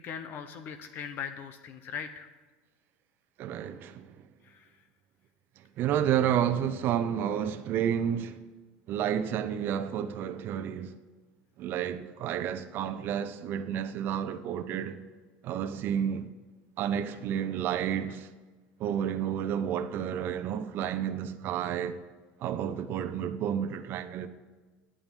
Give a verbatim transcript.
can also be explained by those things, right? Right. You know, there are also some uh, strange lights and U F O th- theories. Like, I guess countless witnesses have reported uh, seeing unexplained lights hovering over the water, uh, you know, flying in the sky above the Bermuda Bermuda Triangle.